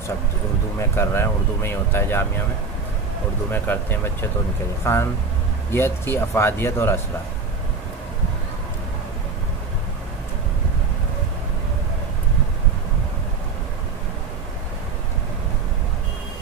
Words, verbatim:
सब उर्दू में कर रहे हैं, उर्दू में ही होता है जामिया में, उर्दू में करते हैं बच्चे। तो उनके लिए खानियत की अफादियत और असरा,